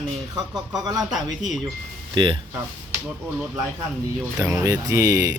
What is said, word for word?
นี่เขาเขาเขากำลังต่างเวทีอยู่เตี้ยครับรถโอ้รถหลายขั้นดีอยู่ต่างเวที